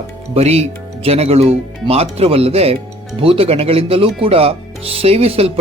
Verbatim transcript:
ಬರೀ ಜನಗಳು ಮಾತ್ರವಲ್ಲದೆ ಭೂತಗಣಗಳಿಂದಲೂ ಕೂಡ ಸೇವಿಸಲ್ಪಟ್ಟ